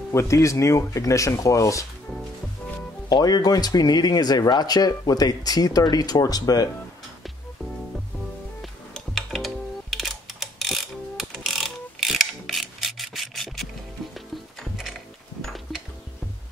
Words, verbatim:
with these new ignition coils. All you're going to be needing is a ratchet with a T thirty Torx bit.